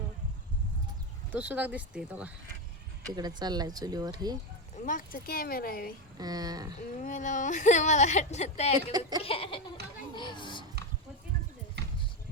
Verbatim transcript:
तो सुद्धा दिसते तो का तिकडे चाललाय चुलीवर ही मागचा कॅमेरा आहे मला मला वाटलं त्याकडे